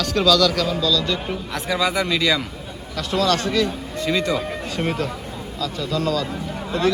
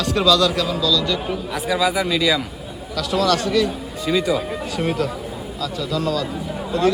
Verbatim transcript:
আজকের বাজার কেমন বলেন তো একটু? আজকের বাজার মিডিয়াম, কাস্টমার আছে কি? সীমিত সীমিত। আচ্ছা, ধন্যবাদ।